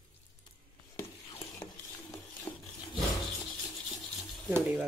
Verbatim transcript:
ನೋಡಿ ಇವಾಗ